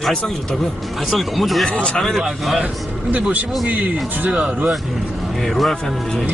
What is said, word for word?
발성이 좋다고요? 발성이 너무 좋고 예, 잘해요. 아, 근데 뭐 십오 기 주제가 로얄 패밀리잖아. 예, 로얄 패밀리죠.